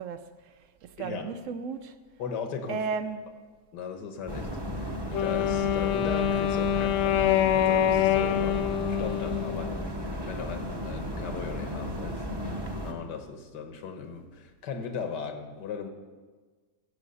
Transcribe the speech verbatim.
Das ist, glaube ja. ich, nicht so gut. Und auch der Kopf. Ähm, Na, das ist halt echt. Da ist, da, da kriegst du auch keinen Stoffdampf, aber wenn du halt ein Cabriolet haben willst. Und das ist dann schon im, kein Winterwagen. Oder du